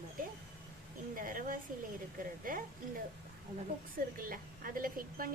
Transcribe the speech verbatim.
இந்த அரைவாசியில இருக்கிறத இந்த ஹுக்ஸ் இருக்குல்ல அதுல ஃபிட் பண்ணி